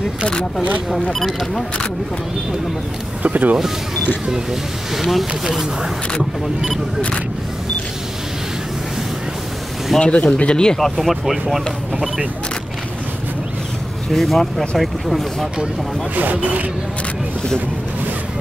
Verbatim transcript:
यातायात संगठन करना वही कमांडो कोड नंबर तो कुछ और किसके नंबर कमांड कमांडो पीछे तो चलते चलिए कस्टमर टोल कमांडर नंबर तीन श्रीमान एसआई कृष्ण कोड कमांडर